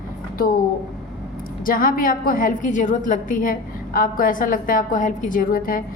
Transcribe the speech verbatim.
तो जहाँ भी आपको हेल्प की ज़रूरत लगती है, आपको ऐसा लगता है आपको हेल्प की ज़रूरत है,